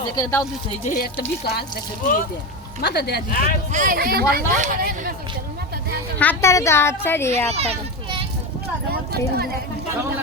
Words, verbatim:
যেখানে দাও দিছে এই যে একটা বিকাশ দেখো দিয়ে দে মাথা দেয়া দিছে হাত তারে দাও হাত ছাড়িয়ে হাত তারে